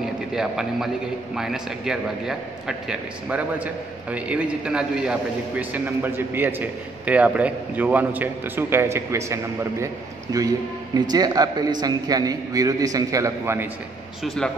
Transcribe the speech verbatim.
હતી તે આપણને મળી ગઈ માઇનસ અગિયાર ભાગ્યા અઠ્યાવીસ, બરાબર છે। હવે એવી જ રીતના જોઈએ આપણે જે ક્વેશ્ચન નંબર જે બે છે તે આપણે જોવાનું છે। તો શું કહે છે ક્વેશ્ચન નંબર બે જોઈએ, નીચે આપેલી સંખ્યાની વિરોધી સંખ્યા લખવાની છે। શું લખવા